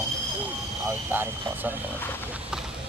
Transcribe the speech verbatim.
ឲ្យតានេះខកសិន